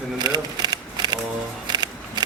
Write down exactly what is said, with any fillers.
했는데요. 어,